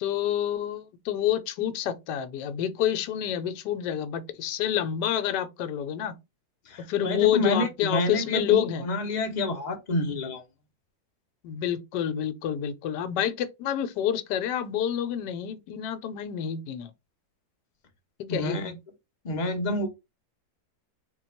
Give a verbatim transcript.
तो तो वो छूट सकता है, अभी अभी कोई इशू नहीं, अभी छूट जाएगा, बट इससे लंबा अगर आप कर लोगे ना तो फिर वो जो आपके ऑफिस में लोग हैं, बना लिया कि अब हाथ तो नहीं लगाऊंगा। बिल्कुल बिल्कुल बिल्कुल, आप भाई कितना भी फोर्स करे, आप बोल दोगे नहीं पीना तो भाई नहीं पीना, ठीक है। मैं मैं एकदम